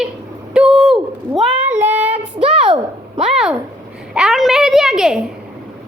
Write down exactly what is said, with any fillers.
two, one, let's go. Wow. এখন মেহেদি আগে